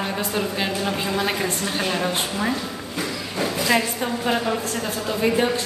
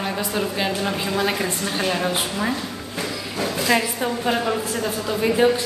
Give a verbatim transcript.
Εδώ στο Root Garden να πιούμε ένα κρασί να χαλαρώσουμε. Ευχαριστώ που παρακολουθήσατε αυτό το βίντεο.